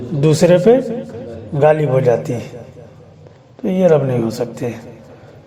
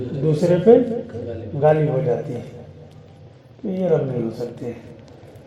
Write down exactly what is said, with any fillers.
दूसरे पे गालिब हो जाती है, तो ये रब नहीं हो सकते।